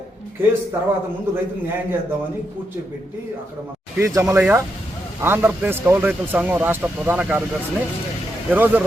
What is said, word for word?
case తర్వాత ముందు రైతులకు న్యాయం చేద్దామని కూర్చోబెట్టి అక్కడ పి జమలయ్య ఆంధ్రప్రదేశ్ కౌలు రైతుల సంఘం రాష్ట్ర ప్రధాన కార్యదర్శిని ఈరోజు